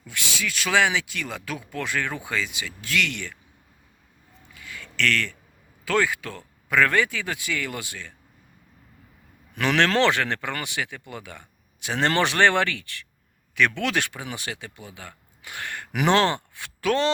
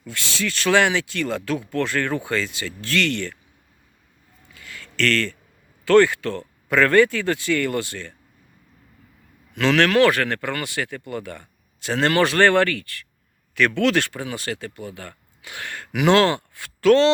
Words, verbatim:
всі члени тіла, Дух Божий рухається, діє. І той, хто привитий до цієї лози, ну не може не приносити плода. Це неможлива річ. Ти будеш приносити плода. Но в тому